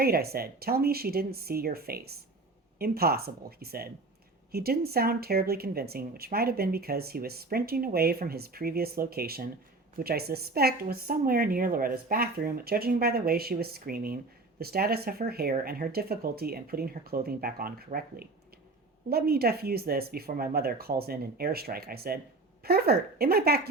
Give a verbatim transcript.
Great, I said. Tell me she didn't see your face. Impossible, he said. He didn't sound terribly convincing, which might have been because he was sprinting away from his previous location, which I suspect was somewhere near Loretta's bathroom, judging by the way she was screaming, the status of her hair, and her difficulty in putting her clothing back on correctly. Let me defuse this before my mother calls in an airstrike, I said. Pervert! In my backyard!